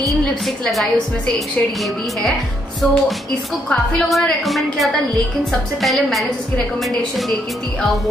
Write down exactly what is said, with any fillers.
तीन लिपस्टिक्स लगाई, उसमें से एक शेड ये भी है। सो so, इसको काफी लोगों ने रेकमेंड किया था, लेकिन सबसे पहले मैंने जिसकी रिकमेंडेशन देखी थी वो